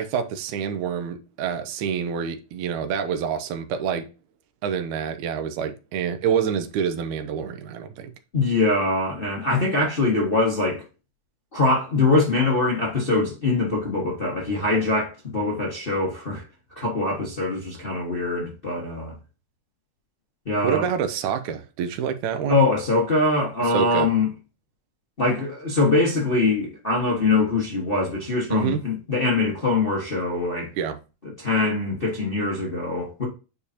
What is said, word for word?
I thought the sandworm uh, scene where, you know, that was awesome. But like, other than that, yeah, it was like, eh, it wasn't as good as The Mandalorian, I don't think. Yeah, and I think actually there was like, cro- there was Mandalorian episodes in the Book of Boba Fett. Like he hijacked Boba Fett's show for a couple episodes, which was kind of weird. But uh, What yeah. about Ahsoka? Did you like that one? Oh, Ahsoka. Ahsoka. Um, like so basically, I don't know if you know who she was, but she was hmm from the animated Clone Wars show, like Yeah. ten, fifteen years ago.